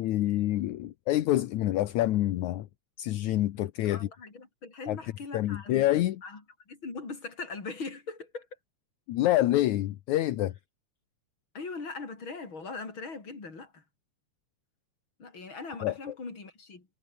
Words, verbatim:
اي جزء من الافلام سجين التركية اه، دي انا هجيلك في الحلم احكي لك هتفهم عن بتاعي. عن كواليس الموت بالسكتة القلبية. لا ليه ايه ده؟ ايوه، لا انا بترعب والله، انا بترعب جدا. لا لا، يعني انا افلام كوميدي ماشي.